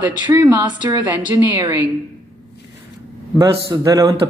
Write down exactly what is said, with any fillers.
the true master of engineering. بس ده لو انت